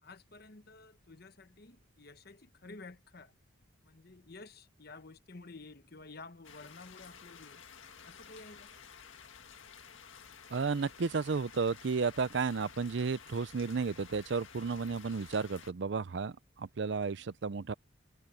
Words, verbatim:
आजपर्यंत तुझ्यासाठी यशाची खरी व्याख्या म्हणजे यश या गोष्टीमुळे येईल किंवा या वळणामुळे आपल्याला येईल असं काही आहे का? अ, नक्कीच असं होतं, की आता काय आहे ना, आपण जे हे ठोस निर्णय घेतो त्याच्यावर पूर्णपणे आपण विचार करतो. बाबा हा आपल्याला आयुष्यातला मोठा